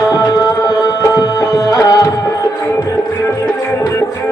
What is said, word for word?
(no speech)